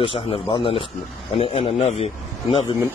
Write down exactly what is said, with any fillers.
احنا في بعضنا نخدموا. انا انا نافي نافي من